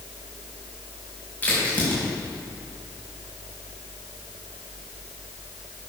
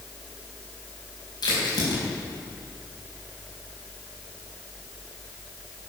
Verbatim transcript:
(no speech)